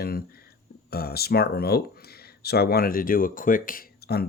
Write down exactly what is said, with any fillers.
uh, smart remote. So I wanted to do a quick unboxing